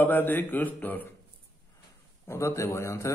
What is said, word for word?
Բաբերդեի կրտ տոր, օդա թե վարիանտ է։